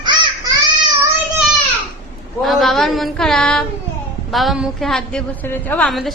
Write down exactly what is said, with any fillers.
বাবার মন খারাপ, বাবা মুখে হাত দিয়ে বসে রয়েছে। আমাদের